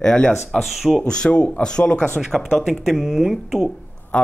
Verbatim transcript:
É, aliás, a sua, o seu, a sua alocação de capital tem que ter muito a